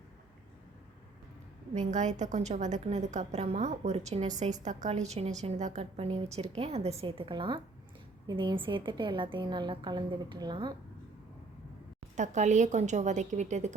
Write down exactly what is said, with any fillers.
வெங்காயத்தை கொஞ்சம் வதக்குனதுக்கப்புறமா ஒரு சின்ன சைஸ் தக்காளி சின்ன சின்னதாக கட் பண்ணி வச்சுருக்கேன், அதை சேர்த்துக்கலாம். இதையும் சேர்த்துட்டு எல்லாத்தையும் நல்லா கலந்து விட்டுடலாம். தக்காளியை கொஞ்சம் வதக்கி விட்டதுக்கு